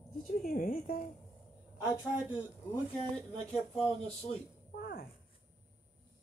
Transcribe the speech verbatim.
Did you hear anything? I tried to look at it and I kept falling asleep. Why?